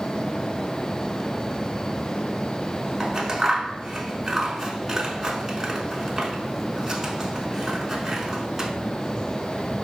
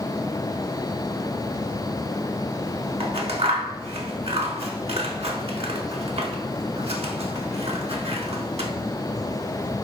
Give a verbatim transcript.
(no speech)